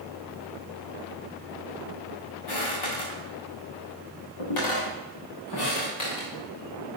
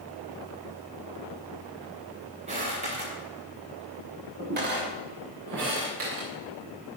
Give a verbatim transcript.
(no speech)